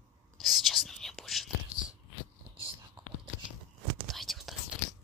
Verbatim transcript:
Если честно, мне больше нравится. Не знаю, какой даже. Давайте вот этот.